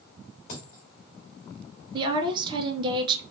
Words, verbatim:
The artist had engaged